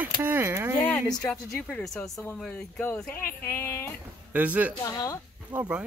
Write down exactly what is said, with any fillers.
Yeah, and it's dropped to Jupiter, so it's the one where he goes. Is it? Uh-huh. All right.